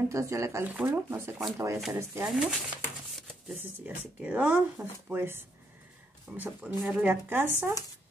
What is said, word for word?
Entonces yo le calculo, no sé cuánto vaya a ser este año. Entonces este ya se quedó. Después vamos a ponerle a casa.